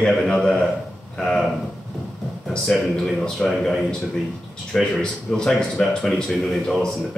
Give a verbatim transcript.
We have another um, seven million Australian going into the to Treasury. It'll take us to about twenty-two million dollars in the bank.